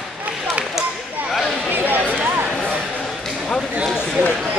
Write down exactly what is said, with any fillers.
How did you